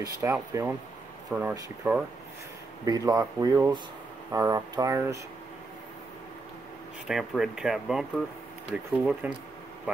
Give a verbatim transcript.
Stout film for an R C car, beadlock wheels, R-Rock tires, stamped red cap bumper, pretty cool looking.